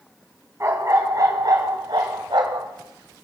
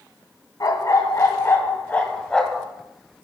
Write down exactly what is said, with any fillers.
(no speech)